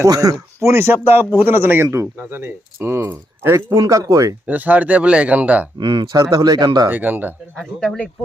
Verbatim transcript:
পোন হিচাপটা বহুতে নাজানে কিন্তু নাজানে এক পোন কাক কয় চাৰিটা বোলে এক ঘণ্টা চাৰিটা হলে এক ঘণ্টা এক ঘণ্টা